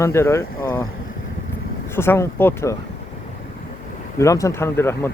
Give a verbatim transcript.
하는 데를 어, 수상 보트 유람선 타는 데를 한번